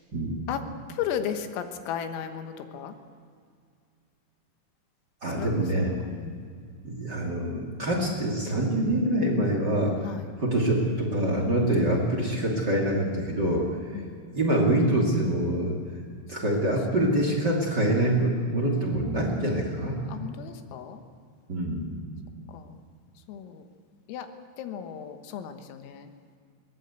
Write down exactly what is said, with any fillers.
アップルでしか使えないものとかあ、でもね、うん。あの、かつてさんじゅうねんぐらい前は、はい。フォトショップとか、あの辺りアップルしか使えなかったけど、うん。今 Windows でも使えて、アップルでしか使えないものってもうないんじゃないかな。あ、本当ですか？うん。そっか。そう。いや、でも、そうなんですよね。